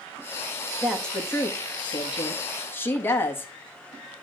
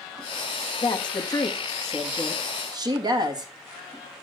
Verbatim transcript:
That's the truth, said Dick. She does.